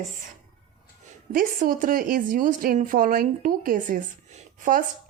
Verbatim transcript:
This sutra is used in following two cases. First,